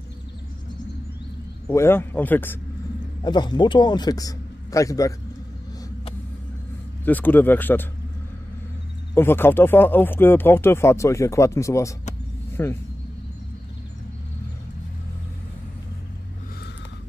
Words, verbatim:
O R und fix. Einfach Motor und fix. Reichenberg. Das ist gute Werkstatt. Und verkauft auch, auch gebrauchte Fahrzeuge, Quad und sowas. Hm.